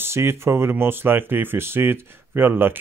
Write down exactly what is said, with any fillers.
see it probably most likely. If you see it, we are lucky.